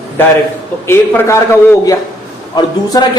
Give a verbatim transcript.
Direct. तो एक प्रकार का वो हो गया, और दूसरा क्या